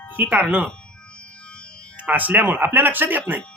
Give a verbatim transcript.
ही कारणं असल्यामुळे आपल्या लक्षात येत नाही.